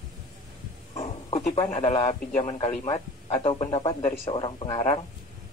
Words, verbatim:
Kutipan adalah pinjaman kalimat atau pendapat dari seorang pengarang